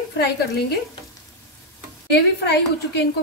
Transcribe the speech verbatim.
Fry कर लेंगे। ये भी फ्राई हो चुके हैं, इनको